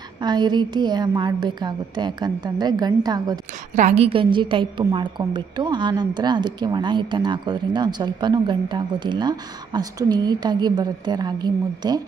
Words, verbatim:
ಈ ರೀತಿ ಮಾಡಬೇಕಾಗುತ್ತೆ. ಯಾಕಂತಂದರೆ ಗಂಟಾಗೋದು. ರಾಗಿ ಗಂಜಿ ಟೈಪ್ ಮಾಡ್ಕೊಂಬಿಟ್ಟು ಆನಂತರ ಅದಕ್ಕೆ ಒಣ ಹಿಟ್ಟನ್ನು ಹಾಕೋದ್ರಿಂದ ಒಂದು ಸ್ವಲ್ಪನೂ ಗಂಟಾಗೋದಿಲ್ಲ, ಅಷ್ಟು ನೀಟಾಗಿ ಬರುತ್ತೆ ರಾಗಿ ಮುದ್ದೆ.